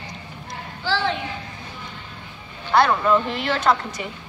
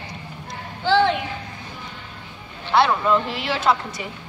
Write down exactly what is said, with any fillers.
Lily. I don't know who you're talking to.